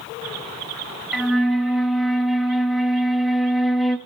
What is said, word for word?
(no speech)